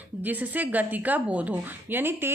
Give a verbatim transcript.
जिससे गति का बोध हो, यानी तेज